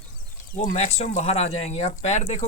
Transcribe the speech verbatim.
वो मैक्सिमम बाहर आ जाएंगे। आप पैर देखो